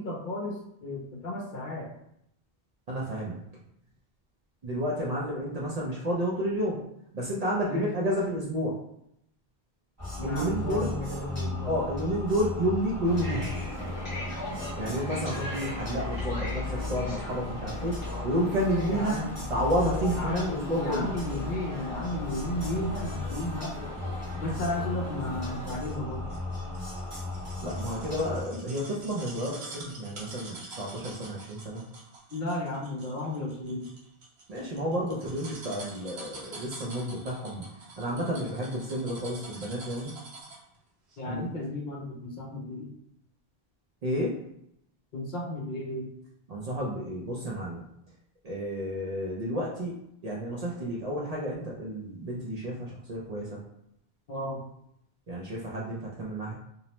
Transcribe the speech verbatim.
خالص في خمس ساعات. انا فاهمك. دلوقتي يا معلم انت مثلا مش فاضي اهو طول اليوم، بس انت عندك يومين اجازه في الاسبوع. اليومين دول اه اليومين دول يوم ليك ويوم ليك. يعني انت مثلا ممكن هتلاقي نظام نفسك تقعد مع اصحابك مش عارف ايه، ويوم كامل ليها تعوضها فيه كمان اسبوع. يا عم يومين يا عم يومين جدا. بس انا عايز اقول لك ما عايزها برضه. لا ما هو كده بقى هي طفله من صغيره يعني مثلا تسعتاشر سنه عشرين سنه. لا يا عم ده واحد وعشرين. ماشي ما هو برضه في الرينج بتاع لسه النضج بتاعهم. انا عامه مش بحب السن ده خالص في البنات يعني. يعني انت زي ما بتنصحني بايه؟ ايه؟ تنصحني بايه؟ انصحك بايه؟ بص يا معلم، آه دلوقتي يعني نصيحتي ليك اول حاجه، انت البنت دي شايفها شخصيه كويسه؟ اه. يعني شايفها حد ينفع تكمل معاها؟